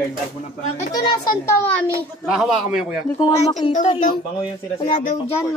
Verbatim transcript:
Ito na Santa Mami. Nahawakan mo yan kuya. Hindi ko nga makita eh. Bango yan sila. Wala daw dyan.